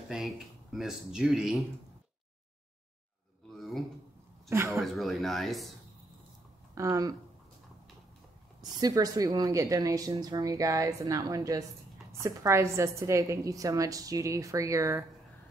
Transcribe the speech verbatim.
Thank Miss Judy. Blue, which is always really nice. Um, super sweet when we get donations from you guys, and that one just surprised us today. Thank you so much, Judy, for your